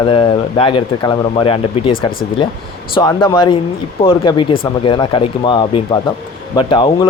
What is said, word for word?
அதை பேக் எடுத்து கிளம்புற மாதிரி அந்த பிடிஎஸ் கிடச்சது இல்லையா. ஸோ அந்த மாதிரி இப்போ இருக்க பிடிஎஸ் நமக்கு எதனா கிடைக்குமா அப்படின்னு பார்த்தோம். பட் அவங்களும்